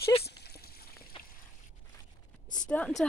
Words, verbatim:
She's starting to